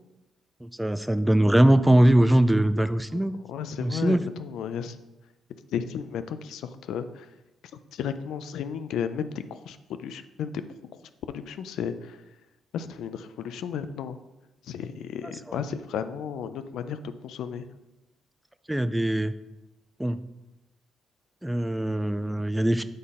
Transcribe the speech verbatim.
Ça, ça ne donne vraiment pas envie aux gens de d'aller au cinéma. Ouais, c'est Au vrai. cinéma. Attends, il y a, il y a des films maintenant qui sortent, euh, qui sortent directement en streaming, euh, même des grosses productions, même des pro- grosses productions, c'est ouais, c'est devenu une révolution maintenant. Ah, C'est c'est vrai. ouais, c'est vraiment une autre manière de consommer. Après, il y a des bon, euh, il y a des films